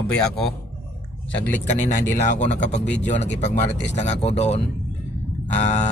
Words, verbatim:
ako saglit kanina, hindi lang ako nakapag video, nakipagmarites lang ako doon. uh,